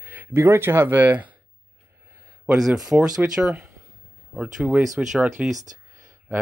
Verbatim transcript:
It'd be great to have a, what is it, a four switcher or two-way switcher at least.